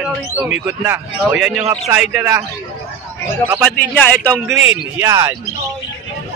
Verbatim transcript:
Umikot na. O yan yung upsider ah. Kapatid niya, itong green. Yan.